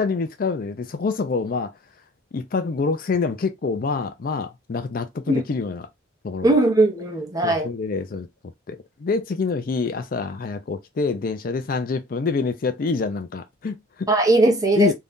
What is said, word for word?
に見つかるのよ。で、そこそこ、まあ、一泊ご、ろくせんえんでも結構、まあ、まあ、な納得できるようなところ。うんうんうん。はい。それでね、それ取って。で、次の日、朝早く起きて、電車でさんじゅっぷんでベネツィアっていいじゃん、なんか。あ、いいです、いいです。